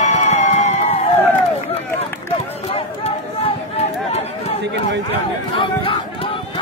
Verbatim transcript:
chicken